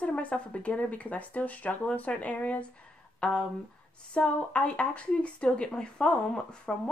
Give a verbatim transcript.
consider myself a beginner because I still struggle in certain areas. Um, so I actually still get my foam from